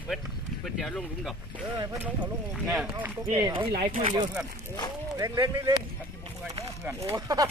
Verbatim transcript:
เพิ่นเพิ่นเดี๋ยวลงหลุมดอกเออเพิ่นลงเขาลงนี่นี่หลายคนอยู่เล่นเล่นนี่เล่น